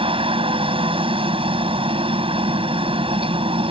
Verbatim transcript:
(no speech)